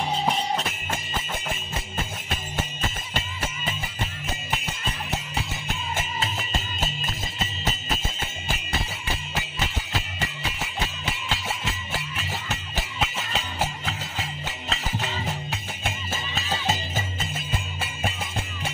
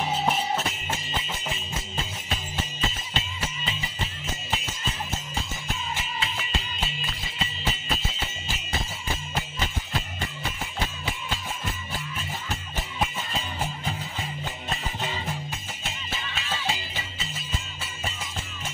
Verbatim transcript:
(no speech)